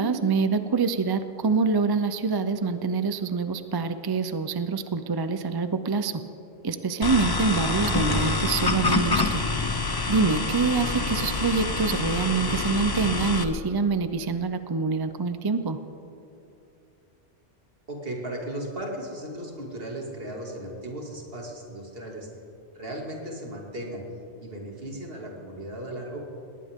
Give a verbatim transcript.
Me da curiosidad cómo logran las ciudades mantener esos nuevos parques o centros culturales a largo plazo, especialmente en barrios donde antes solo había industria. Dime, ¿qué hace que esos proyectos realmente se mantengan y sigan beneficiando a la comunidad con el tiempo? Ok, para que los parques o centros culturales creados en antiguos espacios industriales realmente se mantengan y beneficien a la comunidad a largo